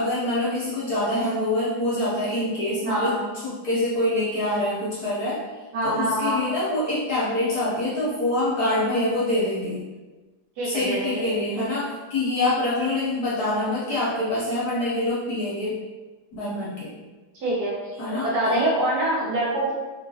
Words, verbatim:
अगर मान लो किसी को ज्यादा हैंगओवर हो जाता है, इन केस मान लो हाँ छुपके से कोई लेके आ रहा है, कुछ कर रहा है, तो हाँ हाँ उसके लिए हाँ। ना वो एक टैबलेट्स आती है, तो वो हम गार्ड भैया को दे देंगे ठीक है, दे सेफ्टी के देंगे। लिए, है ना, कि ये आप रख लो, लेकिन बताना मत कि आपके पास है, वरना ये लोग पियेंगे भर भर के, ठीक है, है ना। बता तो देंगे। और ना लड़कों